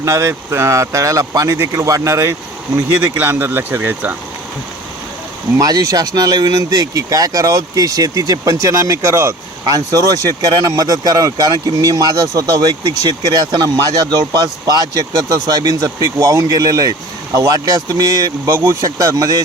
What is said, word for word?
वाढणार आहे, तळ्याला पाणी देखील वाढणार आहे, म्हणून हे देखील अंदाज लक्षात घ्यायचा. माझी शासनाला विनंती आहे की काय करावं की शेतीचे पंचनामे करावं आणि सर्व शेतकऱ्यांना मदत करावं. कारण की मी माझा स्वतः वैयक्तिक शेतकरी असताना माझ्या जवळपास पाच एकरचं सोयाबीनचं पीक वाहून गेलेलं आहे. वाटल्यास तुम्ही बघू शकता. म्हणजे